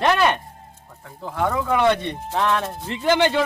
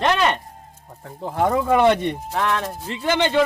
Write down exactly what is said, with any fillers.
હે ને પતંગ તો હારો કાઢવા જી તાર વિક્રમે જોડે